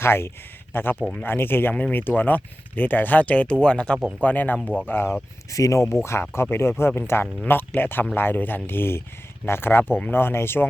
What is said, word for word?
ไข่นะครับผมอันนี้คือยังไม่มีตัวเนาะหรือแต่ถ้าเจอตัวนะครับผมก็แนะนำบวกซีโนบูคาร์บเข้าไปด้วยเพื่อเป็นการน็อกและทำลายโดยทันทีนะครับผมเนาะในช่วง